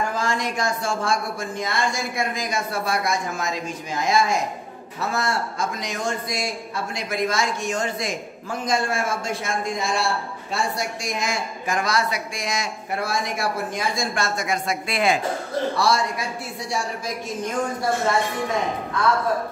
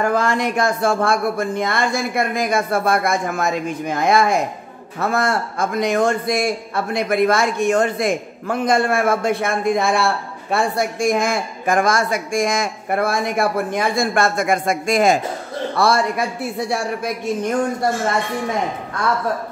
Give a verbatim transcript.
करवाने का सौभाग्य, पुण्यार्जन करने का सौभाग्य आज हमारे बीच में आया है। हम अपने ओर से, अपने परिवार की ओर से मंगलमय भव्य शांति धारा कर सकते हैं, करवा सकते हैं, करवाने का पुण्यार्जन प्राप्त कर सकते हैं। और इकतीस हजार रुपये की न्यूनतम राशि में आप